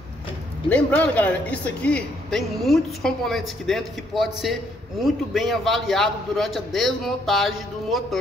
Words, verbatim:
Lembrando, galera, isso aqui tem muitos componentes aqui dentro que pode ser muito bem avaliado durante a desmontagem do motor.